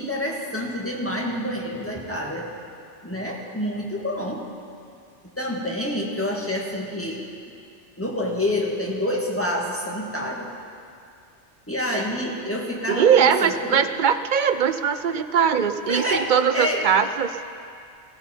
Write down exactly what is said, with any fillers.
interessante demais no banheiro da Itália, né? Muito bom. Também eu achei assim que no banheiro tem dois vasos sanitários. E aí eu ficava... E é, mas, mas pra que dois vasos sanitários? Isso em todas as casas?